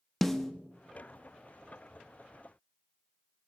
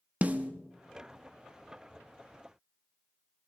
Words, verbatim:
(no speech)